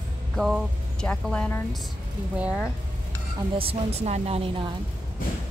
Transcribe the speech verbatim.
gold jack-o'-lanterns, beware. And this one's nine ninety-nine.